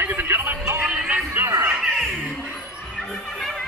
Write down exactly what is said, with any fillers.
Ladies and gentlemen, boys and girls.